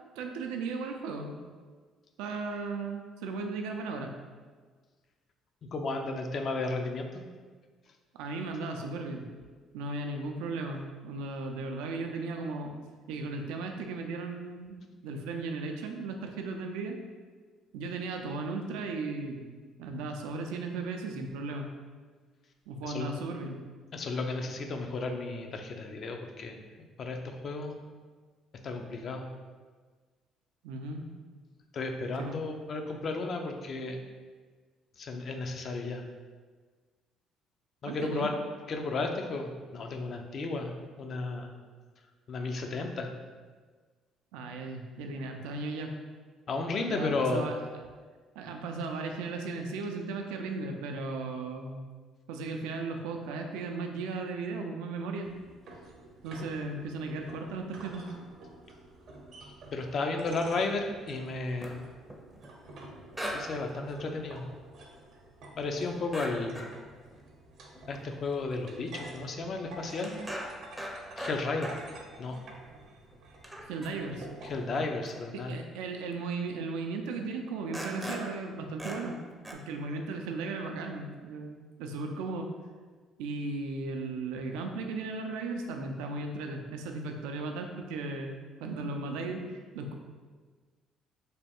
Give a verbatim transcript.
está entretenido igual el juego. Está, se lo pueden dedicar buena hora. ¿Y cómo anda en el tema de rendimiento? A mí me andaba súper bien. No había ningún problema. Cuando, de verdad que yo tenía como... Y con el tema este que metieron del Frame Generation en las tarjetas de Nvidia, yo tenía todo en ultra y andaba sobre cien F P S sin problema. Un juego andaba súper bien. Eso es lo que necesito, mejorar mi tarjeta de video, porque para estos juegos está complicado. Uh-huh. Estoy esperando poder comprar una porque es necesario ya. No, quiero probar, quiero probar este juego. No, tengo una antigua, una, una mil setenta. Ah, ya, ya tiene hartos años ya. Aún rinde, pero... Han pasado varias generaciones, sí, pues el tema es que rinde, pero... Cosa que al final los juegos cada vez piden más gigas de video, más memoria. Entonces empiezan a quedar cortas las tarjetas. Pero estaba viendo la Rider y me... parece bastante entretenido. Parecía un poco al... a este juego de los bichos, ¿cómo se llama el espacial? Hellrider, no. Helldivers. Helldivers, ¿verdad? Sí, el, el, movi el movimiento que tienes como bien parecido es bastante bueno. Porque el movimiento de Helldiver es bacán, es súper cómodo. Y el, el gameplay que tiene los Riders también está muy entretenido. Es satisfactorio matar porque cuando los matáis, los,